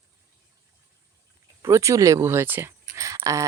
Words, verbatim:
প্রচুর লেবু হয়েছে।